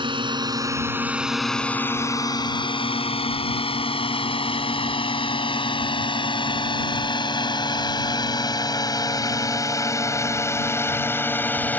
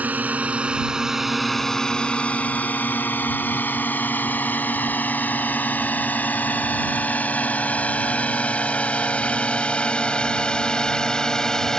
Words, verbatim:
(no speech)